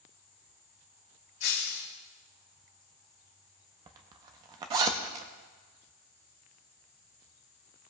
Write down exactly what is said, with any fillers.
(no speech)